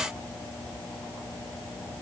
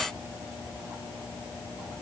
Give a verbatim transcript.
(no speech)